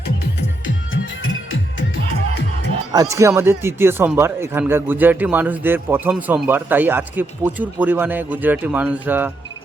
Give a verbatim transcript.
আজকে আমাদের তৃতীয় সোমবার, এখানকার গুজরাটি মানুষদের প্রথম সোমবার, তাই আজকে প্রচুর পরিমাণে গুজরাটি মানুষরা